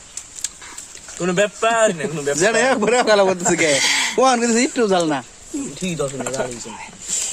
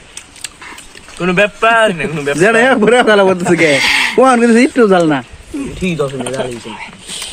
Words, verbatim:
কোনো ব্যাপার না, কোনো ব্যাপার যেটা এক ঘুরে ফেলা করতেছে কে কোন কিন্তু একটু জাল না ঠিক আছে